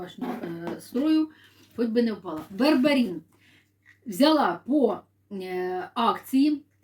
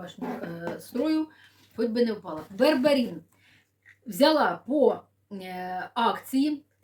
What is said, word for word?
строю, хоч би не впала. Берберін взяла по акції